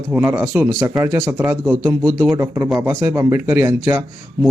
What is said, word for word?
होणार असून सकाळच्या सत्रात गौतम बुद्ध व डॉक्टर बाबासाहेब आंबेडकर यांच्या